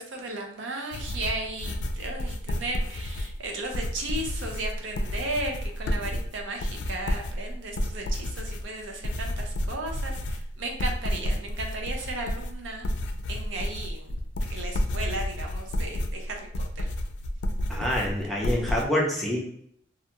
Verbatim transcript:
esto de la magia y ay, tener eh, los hechizos y aprender que con la varita mágica aprendes tus hechizos y puedes hacer tantas cosas. Me encantaría, me encantaría ser alumna en ahí, en la escuela, digamos, de, de Harry Potter. Ah, en- ahí en Hogwarts sí.